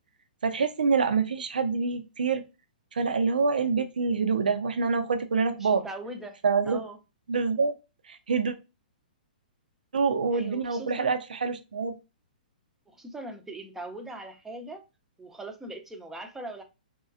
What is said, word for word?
فتحسّي إن لأ ما فيش حد بييجي كتير، فلأ اللي هو إيه البيت الهدوء ده، وإحنا أنا وأخواتي كلّنا مش كبار، متعودة، آه. بالضبط، هدوء أيوه والدنيا وكل واحد قاعد وخصوصًا في حاله وخصوصًا لمّا تبقي متعودة على حاجة وخلاص ما بقتش موجودة، عارفة لو